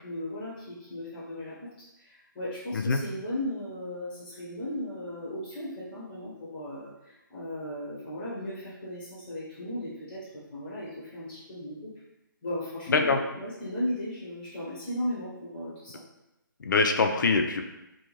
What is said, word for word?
me voilà, qui qui me fermerait la porte. Ouais, je pense Bien que c'est sûr. une bonne, heu, ça serait une bonne, heu, option en fait, hein, vraiment pour, heu heu, enfin voilà, mieux faire connaissance avec tout le monde et peut-être, enfin voilà, étoffer un petit peu mon groupe. Bah, franchement, ouais, D'accord. ouais, c'est une bonne idée. Je je te remercie énormément pour, heu, tout ça. Beh, je t'en prie et puis